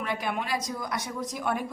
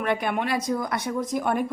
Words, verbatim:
তোমরা কেমন আছো? আশা করছি অনেক